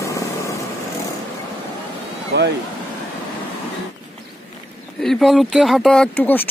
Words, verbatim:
ভাই এই বালুতে হাঁটা একটু কষ্ট।